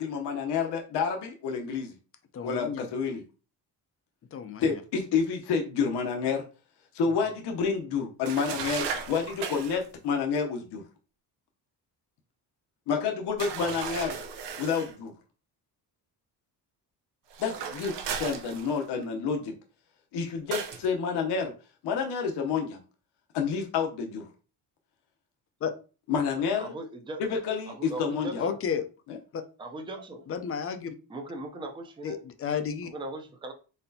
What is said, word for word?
ilma manangerde darabi wala English wala Kasawili. If it said Jur Mananger, so why did you bring Jur and Mananger? Why did you connect Mananger with Jur? I can't go back Mananger without Jur. That gives sense and, and logic. You should just say Mananger. Mananger is a Monjang and leave out the Jur. But Mananger typically is the Monjang. Okay, yeah? but but my argument.